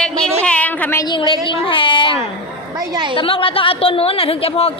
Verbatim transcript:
เล็กยิ่งแพงค่ะแม่ยิ่งเล็กยิ่งแพงใบใหญ่สมมติเราต้องเอาตัวนู้นน่ะถึงจะพอ